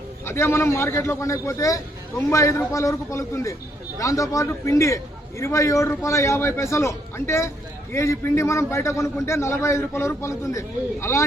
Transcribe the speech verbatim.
అదే మనం మార్కెట్లో కొనకపోతే తొంభై ఐదు రూపాయల వరకు పలుకుతుంది. దాంతోపాటు పిండి ఇరవై ఏడు రూపాయల యాభై పైసలు, అంటే కేజీ పిండి మనం బయట కొనుక్కుంటే నలభై ఐదు రూపాయల వరకు పలుకుతుంది. అలా